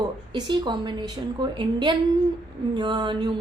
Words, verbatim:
तो इसी कॉम्बिनेशन को इंडियन न्यू